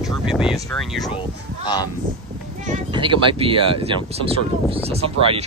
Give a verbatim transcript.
droopy leaves, very unusual. Um, I think it might be, uh, you know, some sort of, some variety of